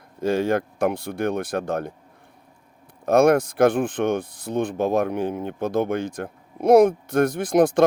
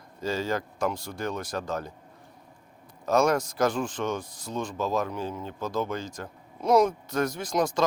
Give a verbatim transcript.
як там судилося далі. Але скажу, що служба в армії мені подобається. Ну, це, звісно, страшно.